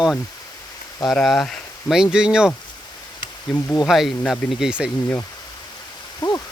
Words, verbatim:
on para ma-enjoy nyo yung buhay na binigay sa inyo. Whew.